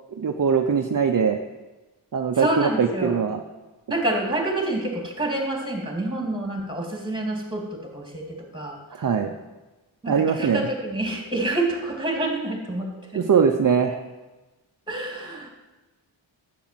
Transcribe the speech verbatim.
旅行をろくにしないであの外国ばっか行ってるのは。なんか外国人に結構聞かれませんか？日本のなんかおすすめのスポットとか教えてとか。はい。ありますね。聞いた時に意外と答えられないと思って。そうですね。